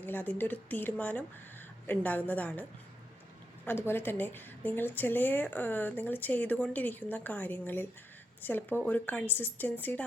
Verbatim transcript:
അല്ലെങ്കിൽ അതിൻ്റെ ഒരു തീരുമാനം ഉണ്ടാകുന്നതാണ്. അതുപോലെ തന്നെ നിങ്ങൾ ചില നിങ്ങൾ ചെയ്തുകൊണ്ടിരിക്കുന്ന കാര്യങ്ങളിൽ ചിലപ്പോൾ ഒരു കൺസിസ്റ്റൻസിയുടെ